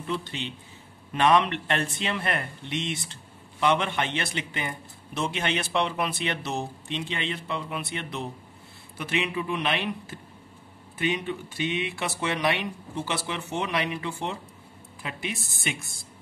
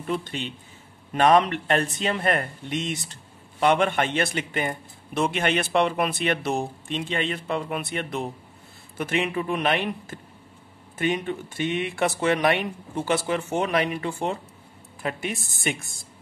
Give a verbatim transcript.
To three, नाम LCM है least, power highest लिखते हैं, दो की हाईएस्ट पावर कौन सी है दो, तीन की हाईएस्ट पावर कौन सी है दो, तो three into two nine, three into three का स्क्वायर नाइन, टू का square four, nine into four thirty six.